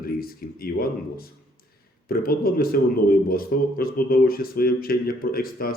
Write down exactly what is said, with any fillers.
Андріївський Іван Мос. Преподобний Симоновий Богослов, розбудовуючи своє вчення про екстаз,